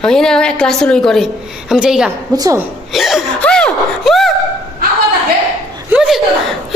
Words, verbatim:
আমি না এক ক্লাস লই করে আমি যাইগা বুঝছো